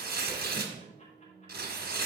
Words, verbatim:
(no speech)